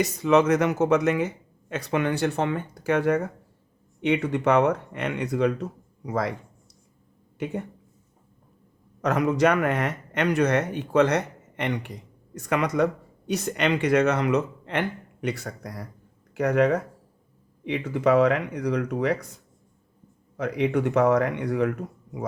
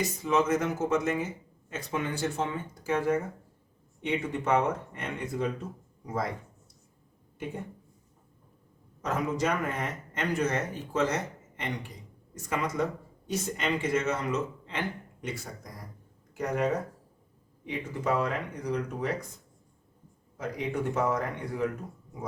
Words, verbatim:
इस लॉगरिदम को बदलेंगे एक्सपोनेंशियल फॉर्म में तो क्या हो जाएगा ए to the power N is equal to Y, ठीक है। और हम लोग जान रहे हैं m जो है इक्वल है n के, इसका मतलब इस m के जगह हम लोग n लिख सकते हैं। क्या हो जाएगा ए to the power n is equal to x और ए to the power n is equal to